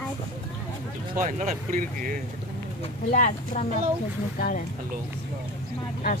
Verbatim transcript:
என்னடா இப்படி இருக்கு? Hello.